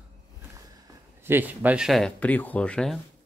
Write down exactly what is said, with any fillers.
Здесь большая прихожая.